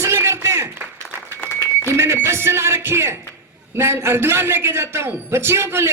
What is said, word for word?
करते हैं कि मैंने बस चला रखी है, मैं हरिद्वार लेके जाता हूँ, बच्चियों को ले